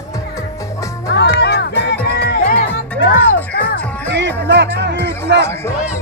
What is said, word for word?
Idlak! Idlak!